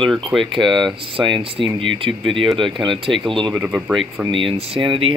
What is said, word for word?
Another quick uh, science-themed YouTube video to kind of take a little bit of a break from the insanity